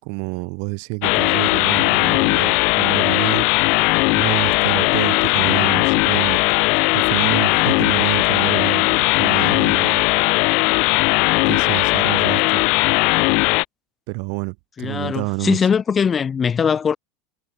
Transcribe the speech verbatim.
como vos decías que te ayuda también la neuronal, no es terapéutica, digamos, no, al final no terminé de entender bien cómo, qué se desarrolla esto. Pero bueno, te Claro, comentaba sí, nomás. ¿sabes por qué me, me estaba acordando?